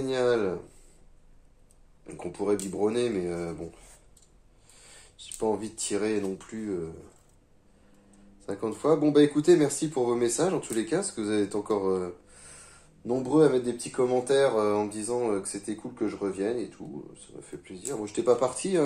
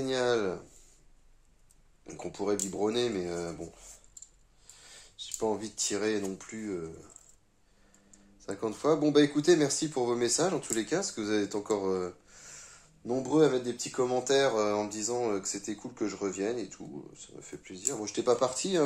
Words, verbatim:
Génial. Donc on pourrait biberonner, mais euh, bon. J'ai pas envie de tirer non plus euh, cinquante fois. Bon bah écoutez, merci pour vos messages en tous les cas, parce que vous êtes encore euh, nombreux à mettre des petits commentaires euh, en me disant euh, que c'était cool que je revienne et tout. Ça m'a fait plaisir. Bon, j'étais pas parti, hein.